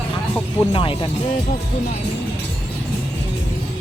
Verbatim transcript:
ขอบคุณหน่อยกันเออขอบคุณหน่อย